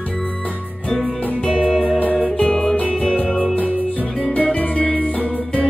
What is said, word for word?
(no speech)